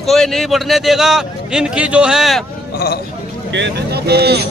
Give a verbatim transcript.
कोई नहीं बढ़ने देगा। इनकी जो है